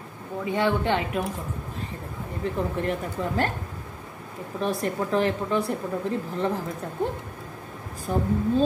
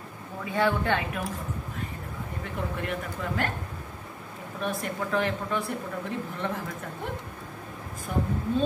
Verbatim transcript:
बढ़िया गोटे आइटम कर कौन करिया ताको आमे एपट सेपट एपट सेपट करी भल भाव ताको सब